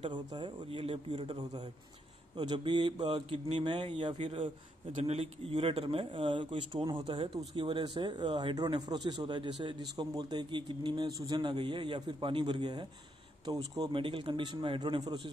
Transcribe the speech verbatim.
होता है और ये लेफ्ट यूरेटर होता है। और जब भी किडनी में या फिर जनरली यूरेटर में कोई स्टोन होता है तो उसकी वजह से हाइड्रोनेफ्रोसिस होता है, जैसे जिसको हम बोलते हैं कि किडनी में सूजन आ गई है या फिर पानी भर गया है, तो उसको मेडिकल कंडीशन में हाइड्रोनेफ्रोसिस